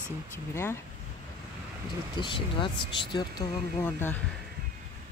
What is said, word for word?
сентября две тысячи двадцать четвёртого года.